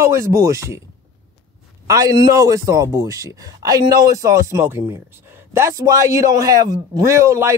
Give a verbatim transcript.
know it's bullshit. I know it's all bullshit. I know it's all smoke and mirrors. That's why you don't have real life